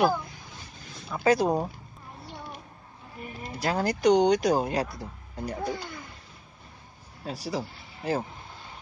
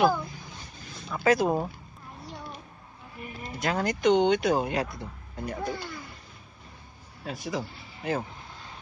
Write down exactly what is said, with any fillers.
Oh. Apa itu? Ayo. Jangan itu, itu. Lihat itu. Banyak tuh. Ya, situ. Ayo.